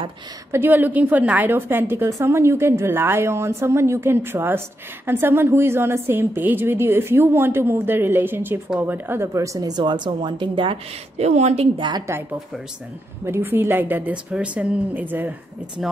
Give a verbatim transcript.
But you are looking for Knight of Pentacles, someone you can rely on, someone you can trust, and someone who is on the same page with you. If you want to move the relationship forward, other person is also wanting that. So you're wanting that type of person, but you feel like that this person is a, it's not